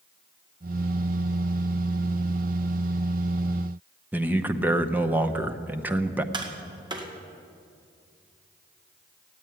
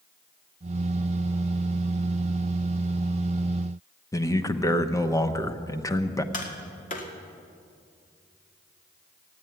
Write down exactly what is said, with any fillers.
Then he could bear it no longer and turned back.